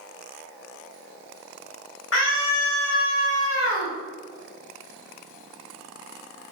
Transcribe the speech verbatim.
(no speech)